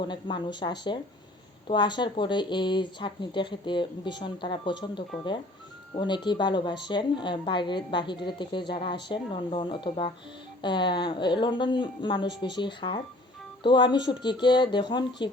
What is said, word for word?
অনেক মানুষ আসে। তো আসার পরে এই চাটনিটা খেতে ভীষণ তারা পছন্দ করে, অনেকেই ভালোবাসেন। বাইরে বাহিরের থেকে যারা আসেন, লন্ডন অথবা লন্ডন মানুষ বেশি খায়। তো আমি শুটকিকে দেখুন কি